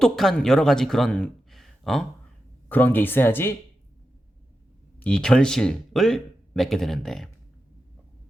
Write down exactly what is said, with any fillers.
혹독한 여러 가지 그런 어 그런 게 있어야지 이 결실을 맺게 되는데